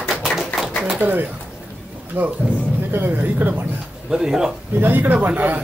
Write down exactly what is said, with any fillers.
ಈ ಕಡೆ ಈ ಕಡೆ ಈ ಕಡೆ ಬಣ್ಣ ಬರ್ರಿ ಹೀರೋ ಈಗ ಈ ಕಡೆ ಬಣ್ಣ